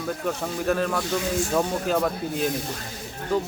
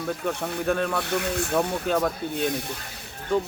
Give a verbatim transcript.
আম্বেদকর সংবিধানের মাধ্যমে এই ধর্মকে আবার ফিরিয়ে এনেছে। তো